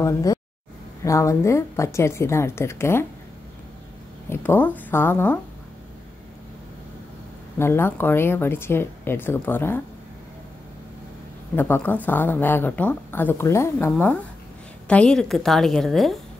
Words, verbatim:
வந்து நான் வந்து பச்சரிசி தான் எடுத்துருக்கேன். இப்போது சாதம் நல்லா குழைய வடித்து எடுத்துக்க போகிறேன். இந்த பக்கம் சாதம் வேகட்டும். அதுக்குள்ளே நம்ம தயிருக்கு தாளிக்கிறது